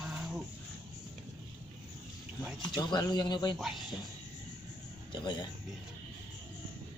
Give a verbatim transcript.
tahu. Coba lu yang nyobain. Coba ya.